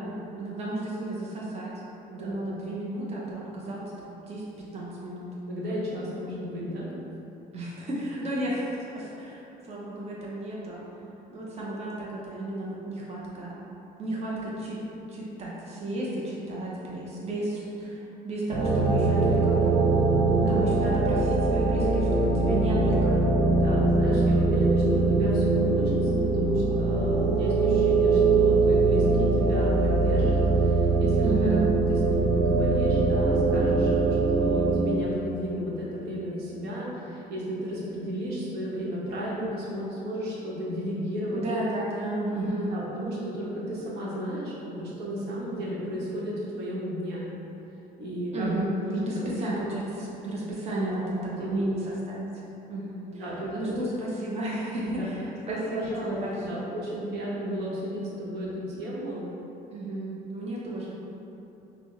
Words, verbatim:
Ну, тогда можно если засосать Да. минуты две минуты, а то оказалось там десять пятнадцать минут. Иногда и час может быть, да? Ну нет, слава богу, в этом нету. Ну вот самое главное, так это именно вот нехватка нехватка чи читать. Сесть и читать без без без того, чтобы еще отвлекало. Потому что надо просить своих близких, чтобы тебя не отвлекали. Да, знаешь, я уверена, что у тебя всё получится, потому что у меня есть ощущение, что твои близкие тебя поддержат. Если, Мгм. во-первых, ты с ними поговоришь, да, скажешь им, что тебе необходимо вот это время на себя. Если ты распределишь своё время правильно, смо сможешь что-то делегировать. Да-да-да. Мгм. Да, потому что только ты сама знаешь, вот что на самом деле происходит в твоем дне. И как Мгм. может Расписание, получается, с расписание надо такое Мгм. мини-составить. Мгм. Да, тогда Ну ты что, спасибо. Да, Спасибо тебе пожалуйста. большое. Очень приятно было обсудить с тобой эту тему. Мгм. Мне тоже.